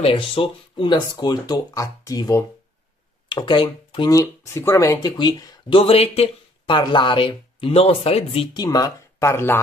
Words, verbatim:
verso un ascolto attivo. Ok? Quindi sicuramente qui dovrete parlare, non stare zitti, ma parlare.